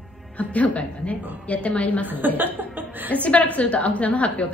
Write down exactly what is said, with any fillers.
発表会がねやってまいりますのでしばらくすると青木さんの発表会